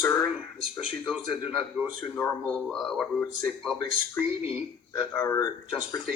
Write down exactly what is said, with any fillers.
concern, especially those that do not go through normal, uh, what we would say, public screening, that our transportation